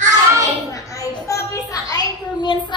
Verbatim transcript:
ai ai có biết là anh cứ miên